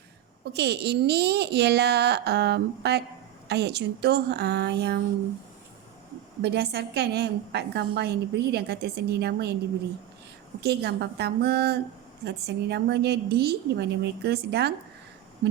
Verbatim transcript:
Okey, ini ialah empat uh, ayat contoh uh, yang berdasarkan ya, empat gambar yang diberi dan kata sanding nama yang diberi. Okey, gambar pertama kata sanding namanya D, di mana mereka sedang